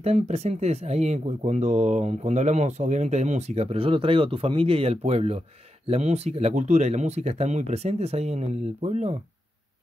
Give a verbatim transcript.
Están presentes ahí cuando, cuando hablamos obviamente de música, pero yo lo traigo a tu familia y al pueblo. ¿La música, la cultura y la música están muy presentes ahí en el pueblo?